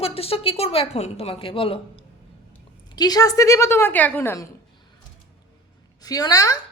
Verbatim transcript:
করতেছো, কি করবো এখন তোমাকে বলো? কি শাস্তি দিব তোমাকে এখন আমি? ফিওনা?